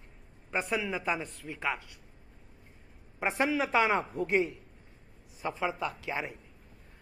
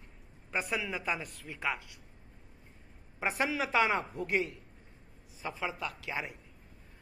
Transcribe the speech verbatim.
પ્રસન્નતાને સ્વીકારજો. પ્રસન્નતાના ભોગે સફળતા ક્યારેય નહીં.